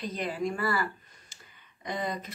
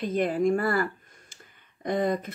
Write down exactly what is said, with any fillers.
نقيه، يعني ما آه كيف